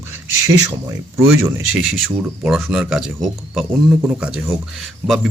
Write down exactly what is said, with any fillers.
সে সময় প্রয়োজনে সেই শিশুর পড়াশোনার কাজে হোক বা অন্য কোনো কাজে হোক বা